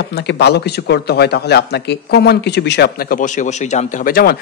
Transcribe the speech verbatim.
আপনাকে ভালো কিছু করতে হয় তাহলে আপনাকে কমন কিছু বিষয় আপনাকে অবশ্যই অবশ্যই জানতে হবে। যেমন